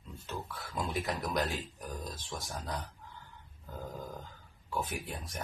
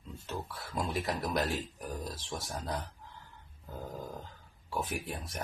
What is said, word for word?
untuk memulihkan kembali uh, suasana uh, COVID yang saya